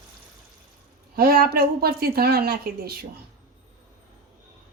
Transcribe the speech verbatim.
હવે આપણે ઉપરથી ધાણા નાખી દઈશું.